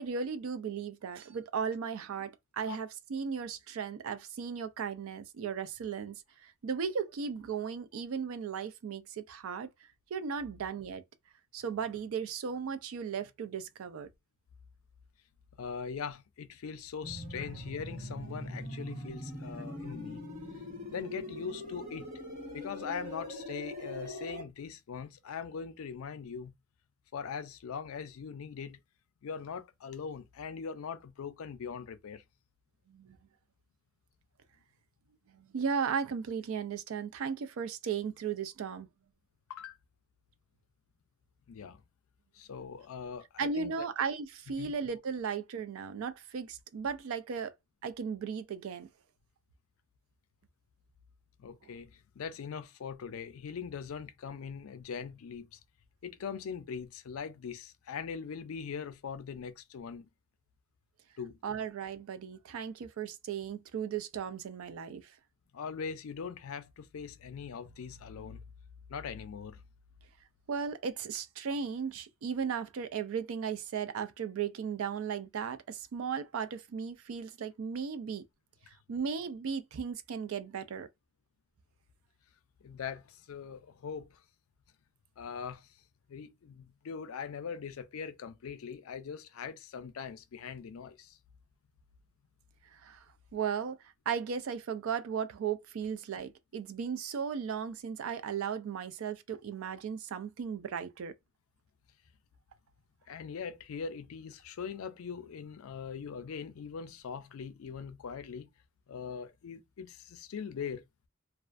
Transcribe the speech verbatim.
I really do believe that with all my heart. I have seen your strength, I've seen your kindness, your resilience, the way you keep going even when life makes it hard. You're not done yet. So, buddy, there's so much you left to discover. Uh, yeah, it feels so strange hearing someone actually feels uh, in me. Then get used to it because I am not stay, uh, saying this once. I am going to remind you for as long as you need it. You are not alone and you are not broken beyond repair. Yeah, I completely understand. Thank you for staying through the storm. Yeah. So uh, I And you think that. know, I feel a little lighter now, not fixed, but like a I can breathe again. Okay, that's enough for today. Healing doesn't come in giant leaps. It comes in breaths like this, and it will be here for the next one too. All right, buddy. Thank you for staying through the storms in my life. Always, you don't have to face any of these alone. Not anymore. Well, it's strange. Even after everything I said, after breaking down like that, a small part of me feels like maybe, maybe things can get better. That's uh, hope. Uh, re- Dude, I never disappear completely. I just hide sometimes behind the noise. Well, I guess I forgot what hope feels like. It's been so long since I allowed myself to imagine something brighter. And yet, here it is showing up you in uh, you again, even softly, even quietly. Uh, it- it's still there.